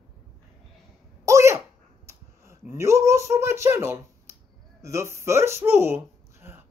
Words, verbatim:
Oh yeah, new rules for my channel. The first rule,